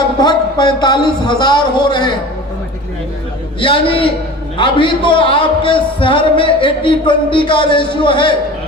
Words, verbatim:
लगभग पैंतालीस हजार हो रहे हैं, यानी अभी तो आपके शहर में एटी ट्वेंटी का रेशियो है।